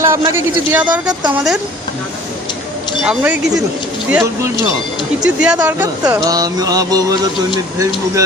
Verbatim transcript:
আপনাকে কিছু দেওয়া দরকার তো আমাদের, আপনাকে কিছু কিছু দেওয়া দরকার তো।